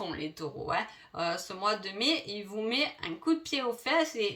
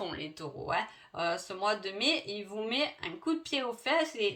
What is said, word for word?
les taureaux. Hein. Euh, ce mois de mai, il vous met un coup de pied aux fesses et